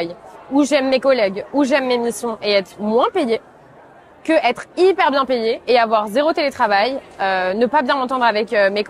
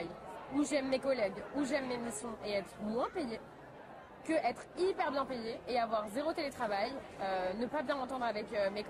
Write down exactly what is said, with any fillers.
où j'aime mes collègues, où j'aime mes missions et être moins payée que être hyper bien payée et avoir zéro télétravail, euh, ne pas bien m'entendre avec euh, mes collègues.